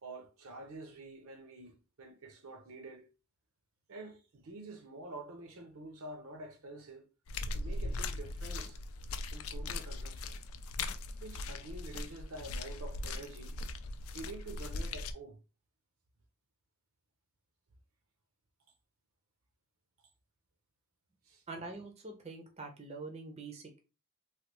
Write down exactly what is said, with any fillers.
or charges we when we when it's not needed. And these small automation tools are not expensive and make a big difference in total consumption, which again reduces the amount of energy we need to generate at home. And I also think that learning basic